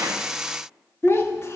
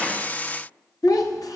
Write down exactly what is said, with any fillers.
Mitt